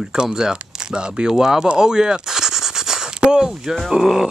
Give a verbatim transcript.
It comes out. That'll be a while, but oh yeah. Oh yeah. Ugh.